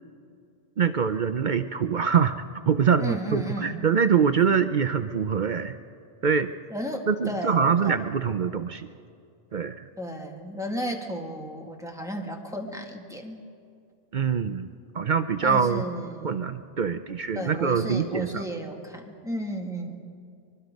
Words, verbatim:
那个人类图啊，我不知道你有没有做过，嗯嗯嗯。人类图我觉得也很符合哎，对，可这是这好对，像是两个不同的东西，对，对，人类图我觉得好像比较困难一点，嗯，好像比但较困是难，对，的确，那对，我个理是我是解上，也有看，嗯嗯嗯。